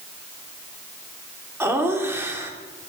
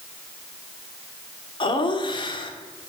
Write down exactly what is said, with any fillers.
Oh.